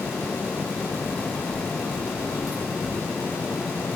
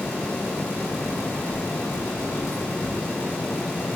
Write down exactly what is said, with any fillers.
(no speech)